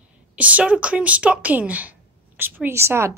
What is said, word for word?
It's Soda Cream Stocking. Looks pretty sad.